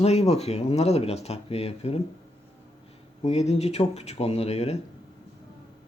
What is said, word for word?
Buna iyi bakıyor. Onlara da biraz takviye yapıyorum. Bu yedinci çok küçük onlara göre.